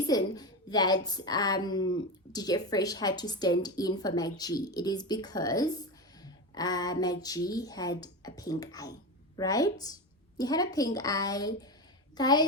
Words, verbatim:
reason that um, D J Fresh had to stand in for Mac G. It is because uh, Mac G had a pink eye, right? He had a pink eye. Guys,